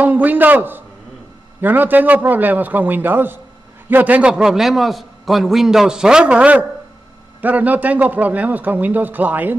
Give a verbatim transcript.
con Windows. Yo no tengo problemas con Windows. Yo tengo problemas con Windows Server, pero no tengo problemas con Windows Client.